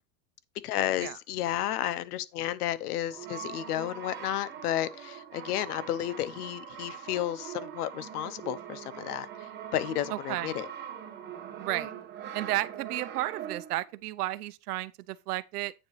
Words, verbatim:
Yeah. Because, yeah, I understand that is his ego and whatnot, but again, I believe that he he feels somewhat responsible for some of that, but he doesn't wanna Okay. admit it. Right. And that could be a part of this. That could be why he's trying to deflect it